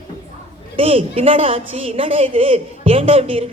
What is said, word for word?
டேய் என்னடா ஆச்சு, என்னடா இது, ஏன்டா இப்படி இருக்கு?